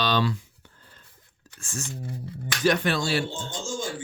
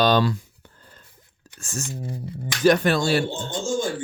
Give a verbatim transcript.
Um, this is definitely an